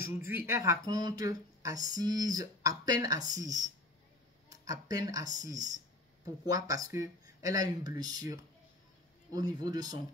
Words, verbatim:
Aujourd'hui, elle raconte assise, à peine assise. À peine assise. Pourquoi? Parce que elle a une blessure au niveau de son